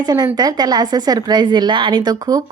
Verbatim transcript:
त्याच्यानंतर त्याला असं सरप्राईज दिलं आणि तो खूप